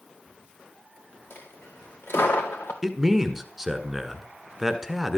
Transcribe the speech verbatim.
It means, said Ned, that Tad